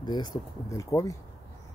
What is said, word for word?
de esto del COVID.